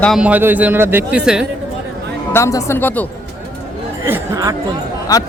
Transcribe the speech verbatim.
দাম হয়তো ওনারা দেখতেছে। দাম চাচ্ছেন কত? আট